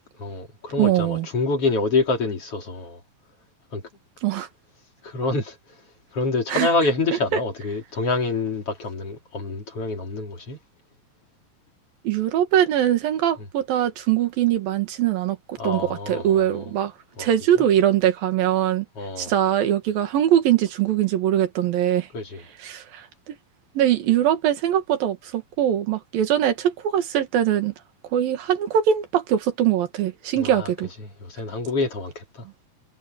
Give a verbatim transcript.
어, 그런 거 있잖아. 막 어, 중국인이 어딜 가든 있어서 약간 그, 어, 그런 그런데 찾아가기 힘들지 않아? 어떻게 동양인밖에 없는 없, 동양인 없는 곳이? 유럽에는 응. 생각보다 중국인이 많지는 아, 않았던 것 같아, 의외로. 어, 막, 어, 진짜? 제주도 이런 데 가면, 어, 진짜 여기가 한국인지 중국인지 모르겠던데. 그지. 근데 유럽엔 생각보다 없었고, 막 예전에 체코 갔을 때는 거의 한국인밖에 없었던 것 같아, 아, 신기하게도. 그지. 요새는 한국인이 더 많겠다.